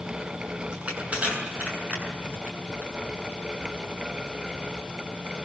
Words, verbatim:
(no speech)